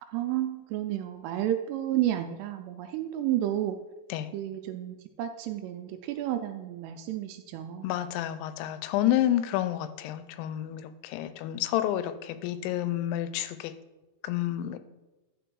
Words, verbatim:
아 그러네요. 말뿐이 아니라 뭔가 행동도 네. 그게 좀 뒷받침되는 게 필요하다는 말씀이시죠? 맞아요, 맞아요. 저는 그런 것 같아요. 좀 이렇게 좀 서로 이렇게 믿음을 주게끔